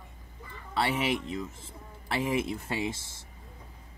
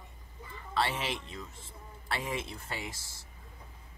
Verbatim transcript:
I hate you. I hate you, face.